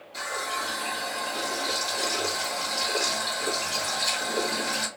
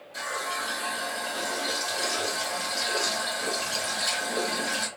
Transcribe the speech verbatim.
(no speech)